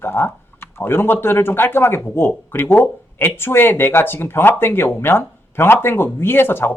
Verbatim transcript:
어, 이런 것들을 좀 깔끔하게 보고, 그리고 애초에 내가 지금 병합된 게 오면 병합된 거 위에서 작업